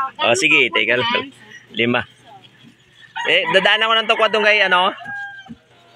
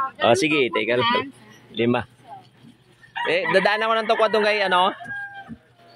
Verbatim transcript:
Oh, sige, teka lang. Lima. Eh, dadaan ako ng tukwa doon kay ano?